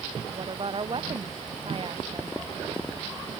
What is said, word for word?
What about our weapons? I asked them.